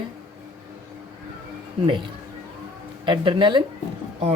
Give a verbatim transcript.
नहीं, एड्रेनालिन